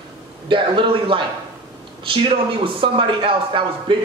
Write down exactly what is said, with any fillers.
that literally like cheated on me with somebody else that was bigger